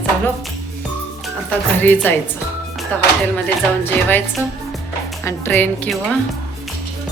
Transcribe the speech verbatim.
चालू आता घरी जायचं. आता हॉटेलमध्ये जाऊन जेवायचं आणि ट्रेन किंवा